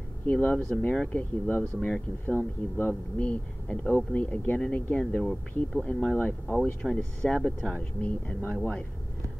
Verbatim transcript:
He loves America, he loves American film, he loved me, and openly, again and again, there were people in my life always trying to sabotage me and my wife.